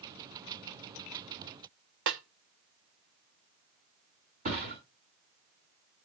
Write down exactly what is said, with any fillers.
(no speech)